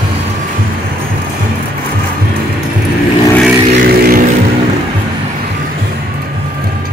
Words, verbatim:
(no speech)